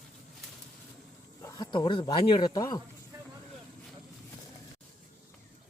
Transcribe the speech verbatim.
아따, 그래도 많이 열었다.